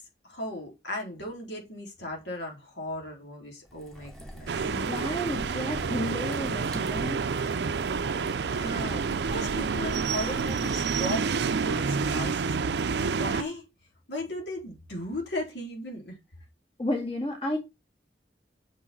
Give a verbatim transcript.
Oh, and don't get me started on horror movies. Oh my goodness. Why get delayed, you know? Yeah, honestly, like horror movies got me exhausted. Why? Why do they do that even? Well, you know, I